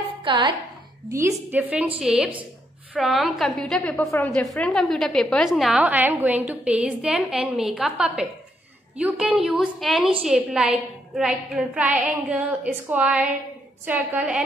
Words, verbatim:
have cut these different shapes from computer paper, from different computer papers. Now I am going to paste them and make a puppet. You can use any shape like right triangle, square, circle, and